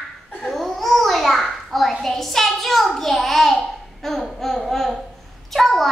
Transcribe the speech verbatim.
不误了，我等一下就给。嗯嗯嗯，就我。